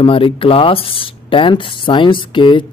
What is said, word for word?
हमारी class tenth science के